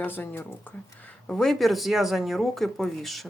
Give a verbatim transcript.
Зв'язані руки. Вибір, зв'язані руки, повішені.